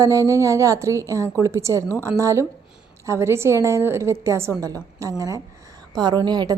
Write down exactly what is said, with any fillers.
തന്നെ ഞാൻ രാത്രി കുളിപ്പിച്ചായിരുന്നു. എന്നാലും അവർ ചെയ്യണ ഒരു വ്യത്യാസം ഉണ്ടല്ലോ. അങ്ങനെ പാറുവിനെയായിട്ട്